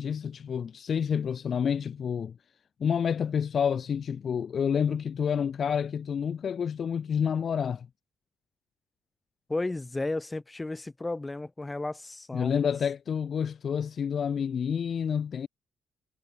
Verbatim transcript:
disso, tipo, sem ser profissionalmente, tipo, uma meta pessoal, assim, tipo, eu lembro que tu era um cara que tu nunca gostou muito de namorar. Pois é, eu sempre tive esse problema com Eu lembro até relações. que tu gostou, assim, de uma menina, um tempo.